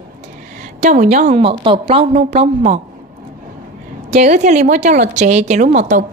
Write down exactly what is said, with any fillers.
cho một nhóm hơn một tàu plong nung plong mọc chạy ước theo li mỗi cho lọt trẻ chạy lúc một tàu